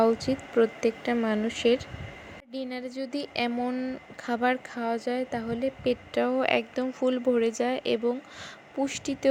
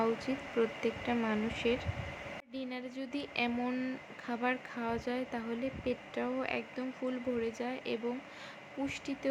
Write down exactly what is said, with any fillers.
উচিত প্রত্যেকটা মানুষের। ডিনারে যদি এমন খাবার খাওয়া যায় তাহলে পেটটাও একদম ফুল ভরে যায় এবং পুষ্টিতে